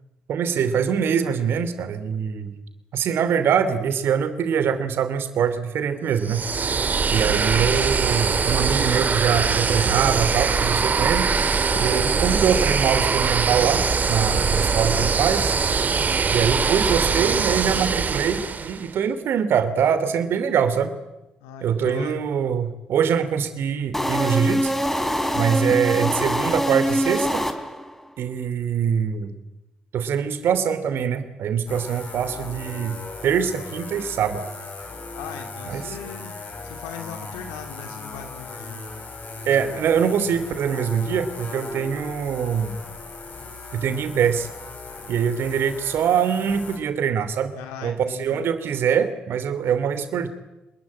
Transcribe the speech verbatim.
Comecei faz um mês mais ou menos, cara. E assim, na verdade, esse ano eu queria já começar com um esporte diferente mesmo, né? E aí eu, um amigo meu que já, já treinava, e tal, conversei com ele, e ele me convidou para uma aula experimental lá na, na escola que ele faz. E aí fui, gostei, e aí já matriculei e, e tô indo firme, cara. Tá, tá sendo bem legal, sabe? Ai, Eu tô tô. indo. Hoje eu não consegui ir no jiu-jitsu, mas é de segunda, quarta e sexta. E tô fazendo musculação também, né? Aí musculação eu faço de terça, quinta e sábado. Ah, então Mas você, você faz alternado, né? Você não vai no mesmo dia. é, né, eu não consigo fazer no mesmo dia porque eu tenho eu tenho Game Pass. E aí eu tenho direito só a um único dia treinar, sabe? Então Ah, eu posso ir onde entendi. eu quiser, mas eu- é uma vez por dia.